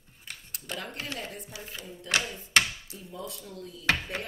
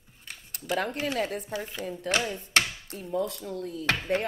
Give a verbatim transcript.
But I'm getting that this person does emotionally, they